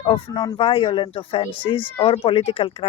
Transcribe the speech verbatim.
of non-violent offenses or political crimes.